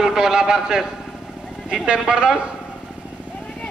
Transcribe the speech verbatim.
Utola versus Jiten Brothers.